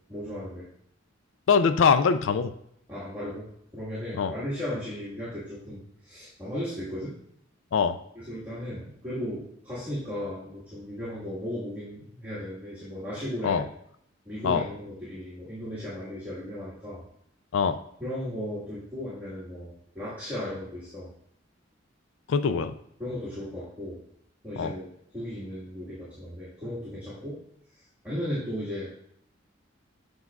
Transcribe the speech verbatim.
뭐 좋아하는데? 나 근데 다 안 가리고 다 먹어. 아, 안 가리고? 그러면은 어, 말레이시아 음식이 우리한테 조금 안 맞을 수도 있거든? 어, 그래서 일단은 그래도 갔으니까 뭐 좀 유명한 거 먹어보긴 해야 되는데 이제 뭐 나시고랭, 어, 미고랭 어, 이런 것들이 뭐 인도네시아, 말레이시아 유명하니까 어. 그런 것도 있고 아니면 뭐 락샤 이런 것도 있어. 그건 또 뭐야? 그런 것도 좋을 것 같고 또 이제 어, 뭐 고기 있는 요리 같은 건데 그런 것도 괜찮고 아니면은 또 이제